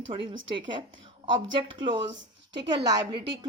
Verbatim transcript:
थोड़ी मिस्टेक है, object close, ठीक है, लायबिलिटी